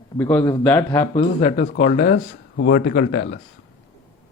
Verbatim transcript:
because if that happens, that is called as vertical talus.